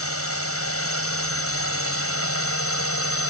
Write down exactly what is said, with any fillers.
(no speech)